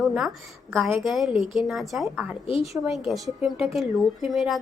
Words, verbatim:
না গায়ে গায়ে লেগে না যায়। আর এই সময় গ্যাসের ফ্লেমটাকে লো ফ্লেমে রাখ